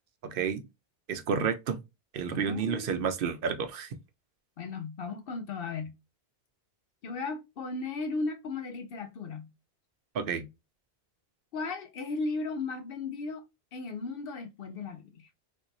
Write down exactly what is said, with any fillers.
Ok, es correcto. El río Nilo es el Mm, más largo. bueno, vamos con todo. A ver, yo voy a poner una como de literatura. Ok, ¿Cuál es el libro más vendido en el mundo después de la Biblia?